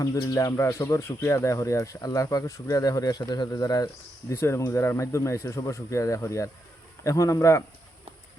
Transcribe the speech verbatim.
আলহামদুলিল্লাহ আমরা সবার শুকরিয়া আদায় করি আর আল্লাহর পাকের শুকরিয়া আদায় করিয়ার সাথে সাথে যারা দিছে এবং যারা মাধ্যমে আইছে সবার শুকরিয়া আদায় করি আর এখন আমরা